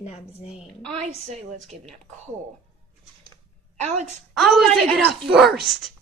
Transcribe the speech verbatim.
Kidnap Zane. I say let's kidnap Cole. Alex, I was taking it up first!